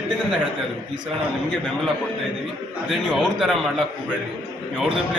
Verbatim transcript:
ಹೇಳ್ತಾ ಇದ್ರು ಈ ಸಲ ನಾವು ನಿಮಗೆ ಬೆಂಬಲ ಕೊಡ್ತಾ ಇದ್ದೀವಿ, ಆದರೆ ನೀವು ಅವ್ರ ಥರ ಮಾಡ್ಲಿಕ್ಕೆ ಹೋಗಬೇಡ್ರಿ, ನೀವು ಅವ್ರದ್ದು